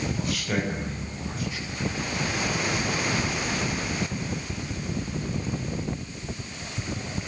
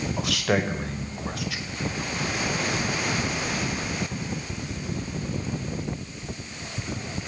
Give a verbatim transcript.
of a staggering question.